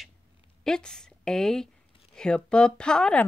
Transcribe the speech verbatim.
It's a hippopotamus.